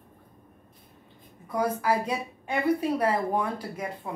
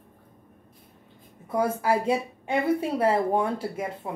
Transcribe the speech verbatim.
because I get everything that I want to get from